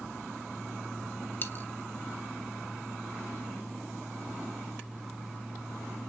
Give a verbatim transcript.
(no speech)